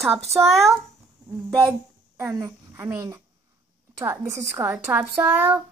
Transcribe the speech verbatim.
topsoil, bed, um, I mean, top, this is called topsoil,